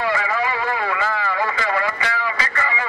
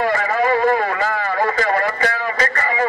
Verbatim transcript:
Renalo nine oh seven, uptown, big